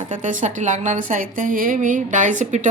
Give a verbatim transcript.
आता त्यासाठी लागणारं साहित्य हे मी डाळीचं पीठ